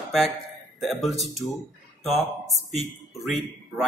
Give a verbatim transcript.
Pack the ability to talk, speak, read, write.